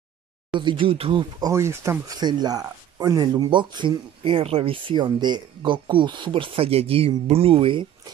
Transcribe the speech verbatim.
De YouTube, hoy estamos en la en el unboxing y revisión de Goku Super Saiyajin Blue